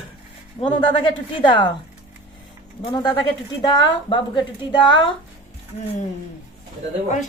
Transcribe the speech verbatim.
বনু দাদাকে টুটি দাও, বনু দাদাকে টুটি দাও, বাবুকে টুটি দাও। হুম